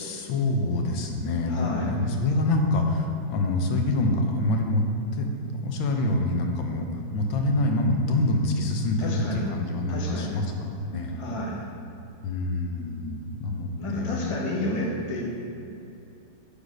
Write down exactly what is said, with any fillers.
そうですね。もうそれがなんか、あの、そういう議論があんまり持っておっしゃられるように、なんかもう持たれないままどんどん突き進んでるっていう感じはなんかしますからね。はい。うーん。なのでなんか確かにいいよねって